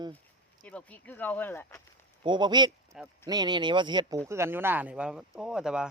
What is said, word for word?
เฮ็ดบักพริกคือเก่าเพิ่นแหละปลูกบักพริกครับนี่นี่นี่ว่าสิเฮ็ดปลูกคือกันอยู่หน้านี่ว่าโอ้แต่ว่า